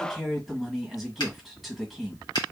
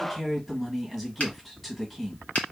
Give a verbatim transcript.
carried the money as a gift to the king.